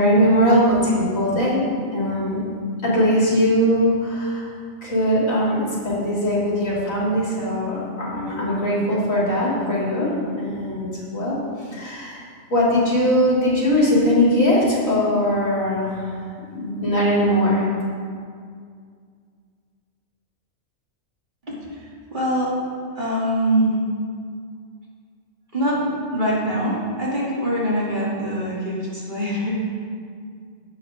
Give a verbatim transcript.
in a more typical day, um, at least you could um, spend this day with your family. So um, I'm grateful for that for you. And well, what did you did you receive any gift or not anymore? Well, um, not right now. I think we're gonna get the gifts later.